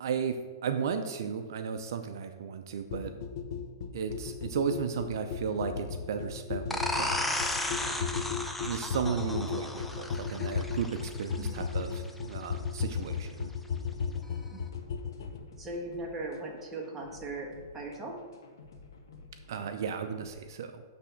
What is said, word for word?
I I want to, I know it's something I want to, but it's it's always been something I feel like it's better spent with friends. With someone you enjoy working with, like in a group experience type of uh, situation. So you've never went to a concert by yourself? Uh, yeah, I wouldn't say so.